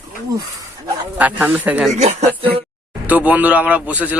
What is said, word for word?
আটান্ন সেকেন্ড। তো বন্ধুরা আমরা বসেছিলাম